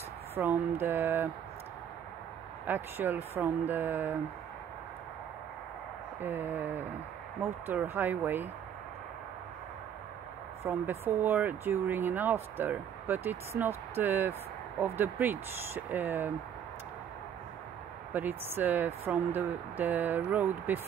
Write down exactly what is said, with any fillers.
from the actual from the uh, motor highway, from before, during and after, but it's not uh, of the bridge, uh, but it's uh, from the, the road before.